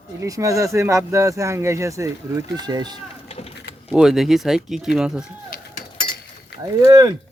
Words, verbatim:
ইলিশ মাছ আছে, মাবদা আছে, হাঙ্গাইশ আছে, রুই তো শেষ। ওই দেখি সাই কি কি মাছ আছে। আইন